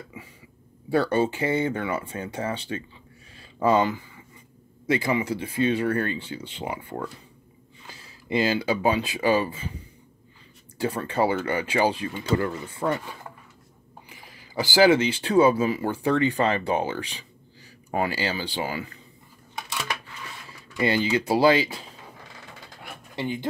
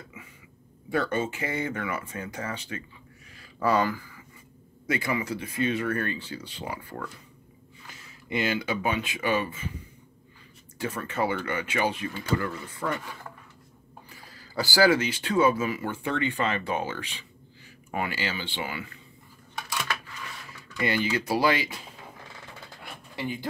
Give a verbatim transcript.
they're okay. They're not fantastic. Um, they come with a diffuser. Here you can see the slot for it. And a bunch of different colored uh, gels you can put over the front. A set of these, two of them, were thirty-five dollars on Amazon. And you get the light, and you